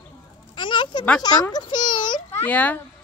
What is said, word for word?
Baktın? Ya.